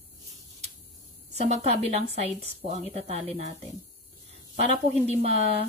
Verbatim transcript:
Sa magkabilang sides po ang itatali natin. Para po hindi ma